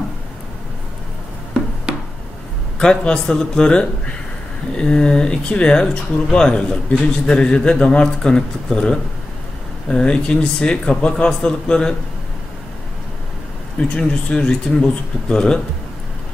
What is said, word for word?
Kalp hastalıkları iki veya üç gruba ayrılır. Birinci derecede damar tıkanıklıkları, ikincisi kapak hastalıkları, üçüncüsü ritim bozuklukları,